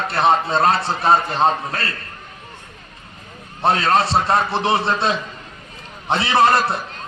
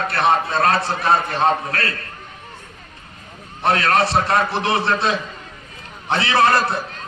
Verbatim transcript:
के हाथ में, राज्य सरकार के हाथ में नहीं। और ये राज्य सरकार को दोष देते हैं, अजीब हालत है।